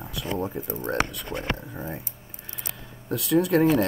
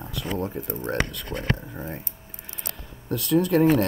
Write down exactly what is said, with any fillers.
So we'll look at the red squares, right? The student's getting an A.